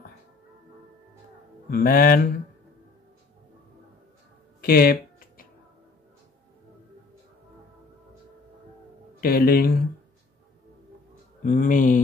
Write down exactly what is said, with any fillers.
man kept telling me